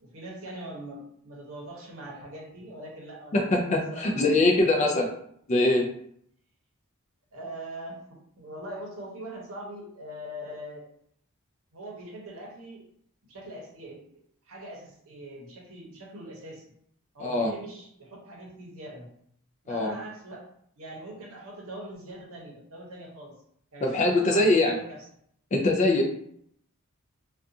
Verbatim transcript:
وفي ناس يعني ما ما ما تتوافقش مع الحاجات دي، ولكن لأ أنا باحب الصراحة. زي ايه كده مثلا؟ زي ايه؟ آآ والله بُص، هو في واحد صاحبي آآ هو بيحب الأكل بشكل أس ي حاجة أساس ي بشكل بشكله الأساسي، هو ما اه. بيحبش يحُط حاجات فيه زيادة. لأ أنا اه. عكسه بقى، يعني ممكن أحُط توابل زيادة تانية، توابل تانية خالص، يعني طب حلو، مثلًا انت زي أعمل إيه؟ أعمل يعني؟ كبسة. انت زي